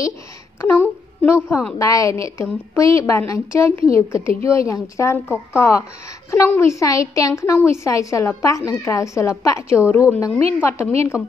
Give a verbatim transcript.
nông nô phòng đài nè từng pi bàn ăn chơi nhiều kịch vuiอย่างchan cọ cọขนมวิสัยแตงขนมวิสัยศิลปะนังกล่าวศิลปะโจรวมนังมีนวัฒมินก